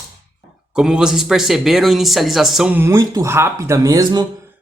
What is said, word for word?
Como vocês perceberam, inicialização muito rápida mesmo.